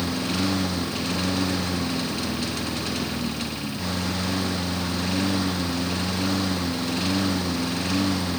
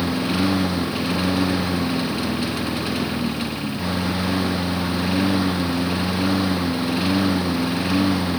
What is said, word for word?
(no speech)